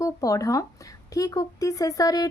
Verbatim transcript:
को पढ़। ठीक उक्ति शेष